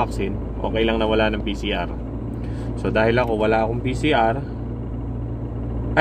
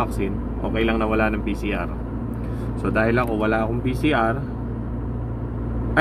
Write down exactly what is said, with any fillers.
vaccine, okay lang na wala ng P C R. So dahil ako wala akong P C R,